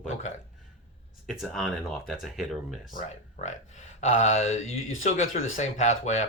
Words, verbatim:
But okay. It's on and off. That's a hit or miss. Right, right. Uh, you, you still go through the same pathway